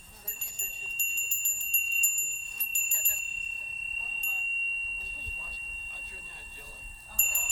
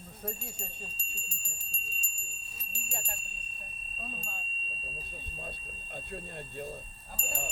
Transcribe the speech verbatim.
Садись, я чуть не хочу. Нельзя так близко. Он в маске. А что не одела?